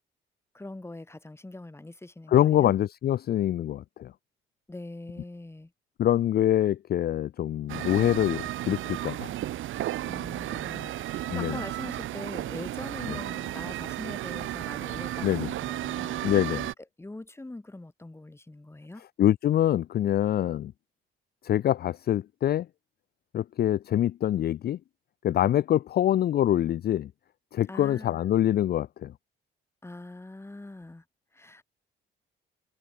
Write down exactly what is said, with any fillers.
그런 거에 가장 신경을 많이 쓰시는 그런 거 거예요? 완전 신경 쓰이는 것 같아요. 네. 그런 게 이렇게 좀 오해를 일으킬까 봐. 그 아까 네. 말씀하실 때 예전에는 나 자신에 대해서 많이 네네. 올렸다고 하셨잖아요. 네네. 네 요즘은 그럼 어떤 거 올리시는 거예요? 요즘은 그냥 제가 봤을 때 이렇게 재밌던 얘기? 그러니까 남의 걸 퍼오는 걸 올리지 제 거는 잘 안 아. 올리는 것 같아요. 아.